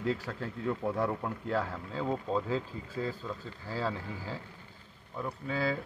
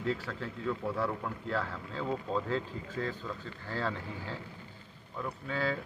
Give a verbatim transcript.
देख सकें कि जो पौधारोपण किया है हमने वो पौधे ठीक से सुरक्षित हैं या नहीं हैं, और अपने